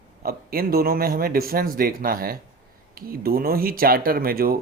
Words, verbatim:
अब इन दोनों में हमें डिफरेंस देखना है कि दोनों ही चार्टर में जो